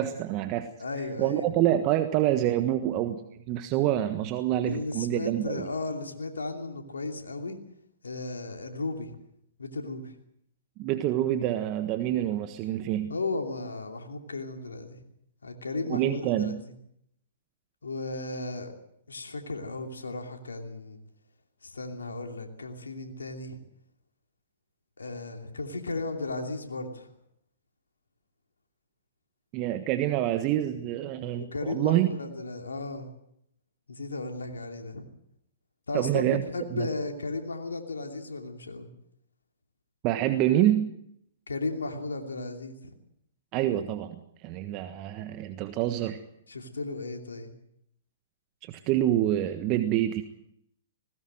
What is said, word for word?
بس انا عكست. ايوه ايوه. والله طالع طالع طالع زي ابوه او، بس هو ما شاء الله عليه في اللي الكوميديا سمعت جامده قوي. اه اللي سمعت عنه انه كويس قوي. آه الروبي، بيت الروبي. بيت الروبي ده ده مين الممثلين فيه؟ هو ما- محمود كريم عبد العزيز، آه، كريم ومين محمود عبد تاني؟ العزيز. ومش فاكر قوي بصراحة. كان استنى هقول لك كان في مين تاني. آه كان في كريم عبد العزيز برضه. يا كريم عبد العزيز، آه، كريم محمود والله. عبد العزيز اه. نسيت اقول لك عليه ده. انت على طب ما كده جامد بتحب ده. كريم محمود عبد العزيز ولا مش قوي؟ بحب مين؟ كريم محمود عبد العزيز. ايوه طبعا يعني ده، انت بتهزر. شفت له ايه طيب؟ شفت له البيت بيتي.